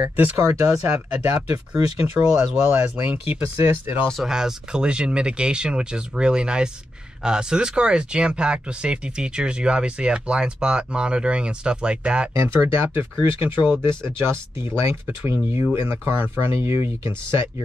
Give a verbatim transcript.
This car does have adaptive cruise control as well as lane keep assist. It also has collision mitigation, which is really nice. Uh, so this car is jam-packed with safety features. You obviously have blind spot monitoring and stuff like that. And for adaptive cruise control, this adjusts the length between you and the car in front of you. You can set your